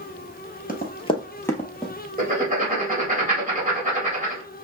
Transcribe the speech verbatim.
(no speech)